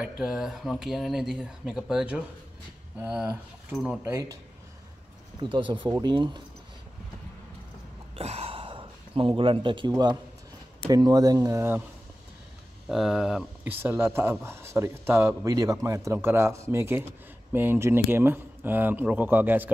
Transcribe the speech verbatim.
Right, I'm going to make a Peugeot uh, two oh eight twenty fourteen. මම ඔයගලන්ට කිව්වා පෙන්නුවා දැන් ඉස්සල්ලා sorry තා වීඩියෝ එකක් මම අත්තරම් කරා මේකේ මේ එන්ජින් එකේම රොකෝකා ගෑස්